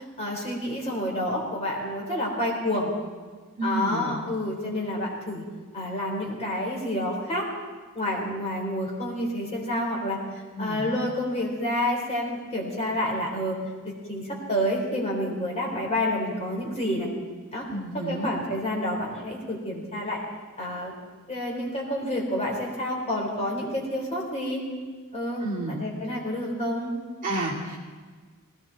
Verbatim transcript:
Ờ, suy nghĩ xong rồi đầu óc của bạn nó rất là quay cuồng. Đó, Ừm. ừ, cho nên là bạn thử, à, làm những cái gì đó khác ngoài ngoài ngồi không như thế xem sao, hoặc là, ờ, Ừm. lôi công việc ra xem, kiểm tra lại là, ờ, lịch trình sắp tới khi mà mình vừa đáp máy bay là mình có những gì này. Đó, Ừm trong cái hứm. khoảng thời gian đó bạn hãy thử kiểm tra lại, ờ, ờ, những cái công việc của bạn xem sao, còn có những cái thiếu sót gì. Ừ, bạn Ừm. thấy cái này có được không? À.